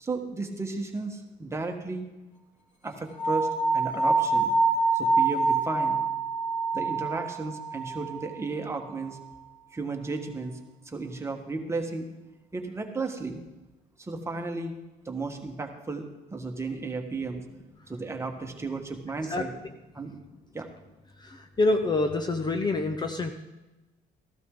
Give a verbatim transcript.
So these decisions directly affect trust and adoption. So P M define the interactions, ensuring the A I augments human judgments. So instead of replacing it recklessly. So the finally, the most impactful of the Gen A I P Ms. So they adopt a stewardship mindset. Exactly. And yeah, You know, uh, this is really an interesting